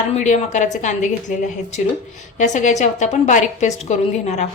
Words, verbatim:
Medium आकाराचे कांदे घेतलेले आहेत चिरून. या सगळ्याची आता आपण बारीक पेस्ट करून घेणार आहोत.